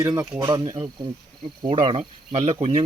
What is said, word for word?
ഇരുന്ന കൂട കൂടാണ് നല്ല കുഞ്ഞു